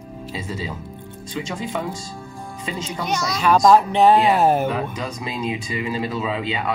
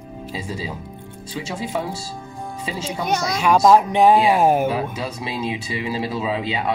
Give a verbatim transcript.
Here's the deal. Switch off your phones. Finish your conversation. How about no? Yeah, that does mean you two in the middle row. Yeah.